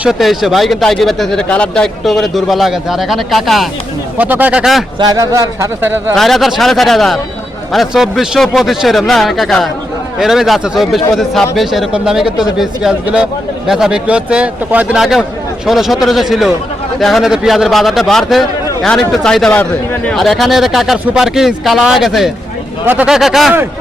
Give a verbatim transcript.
একশো তেইশে ভাই কিন্তু আগে বেঁচেছে, কালারটা একটু করে দুর্বল লাগেছে। আর এখানে কাকা কত টাকা কাকা? চার হাজার সাড়ে চার হাজার চার হাজার সাড়ে চার হাজার মানে চব্বিশশো পঁচিশশো এরকম না কাকা? এরকমই যাচ্ছে চব্বিশ পঁচিশ ছাব্বিশ এরকম দামে কিন্তু পেঁয়াজগুলো বেচা বিক্রি হচ্ছে। তো কয়েকদিন আগে ষোলো সতেরোশো ছিল, এখন এতে পেঁয়াজের বাজারটা বাড়ছে, এখন একটু চাহিদা বাড়ছে। আর এখানে কাকার সুপার কিংস কালা হয়ে গেছে কত কাকা?